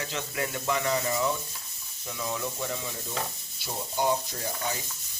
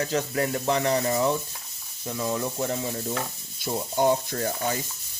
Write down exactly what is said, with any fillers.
I just blend the banana out. So now look what I'm going to do. Throw half tray of ice.